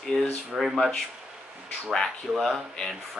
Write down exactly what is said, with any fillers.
is very much Dracula and